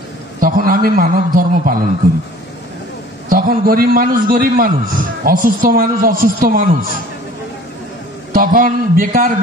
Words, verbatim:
তখন আমি মানব ধর্ম পালন করি। তখন গরিব মানুষ গরিব মানুষ, অসুস্থ মানুষ অসুস্থ মানুষ, তখন বেকার